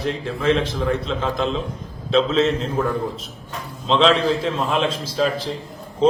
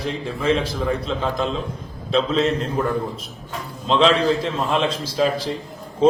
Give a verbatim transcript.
డెబ్బై లక్షల రైతుల ఖాతాల్లో డబ్బులే నేను కూడా అడగవచ్చు. మగాడి అయితే మహాలక్ష్మి స్టార్ట్ చేయి,